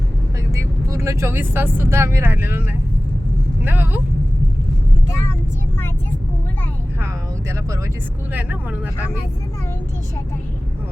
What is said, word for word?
अगदी पूर्ण चोवीस तास सुद्धा आम्ही राहिलेलो नाही ना बाबू. उद्या आमची माझी स्कूल आहे. हा उद्याला परवाची स्कूल आहे ना म्हणून आता आम्ही